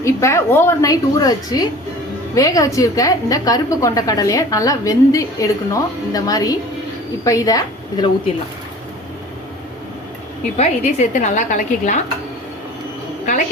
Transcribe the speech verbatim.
இப்போ over night ஊற வச்சு வேக வச்சிருக்க இந்த கருப்பு கொண்ட கடலையை நல்லா வெந்து எடுக்கணும். இந்த மாதிரி இப்போ இதை இதில் ஊற்றிடலாம். இப்போ இதே சேர்த்து நல்லா கலக்கிக்கலாம். கலக்கி